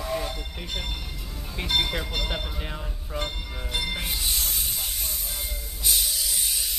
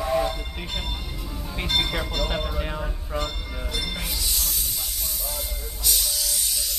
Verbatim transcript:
to the station. Please be careful stepping down from the train.